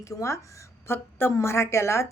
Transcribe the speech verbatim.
किंवा फक्त मराठ्याला